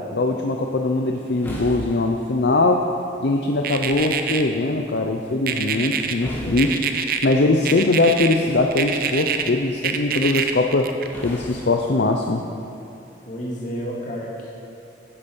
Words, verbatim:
Da última Copa do Mundo ele fez golzinho no final e a gente ainda acabou perdendo, cara, infelizmente, muito triste. Mas ele sempre dá aquele, dá aquele esforço dele, sempre em todas as Copas ele se esforça o máximo. Pois é, cara.